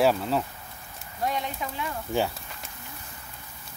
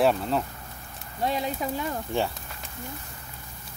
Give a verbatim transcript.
llama, ¿no? No, ya la hice a un lado. Ya.